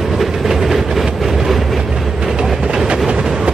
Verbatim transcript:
(no speech)